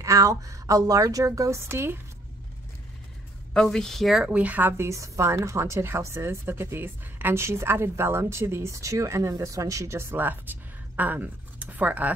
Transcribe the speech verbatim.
Now, a larger ghosty. Over here, we have these fun haunted houses. Look at these. And she's added vellum to these two. And then this one she just left um, for us.